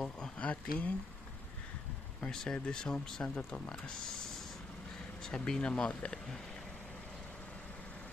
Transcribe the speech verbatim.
ang ating Mercedes Homes Santo Tomas Sabina model.